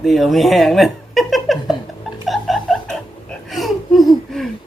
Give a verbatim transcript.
เดี๋ยวมีแหงนะ